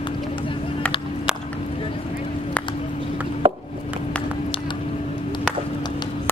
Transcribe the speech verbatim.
(no speech)